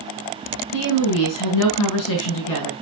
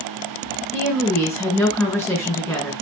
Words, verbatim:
He and Louise had no conversation together.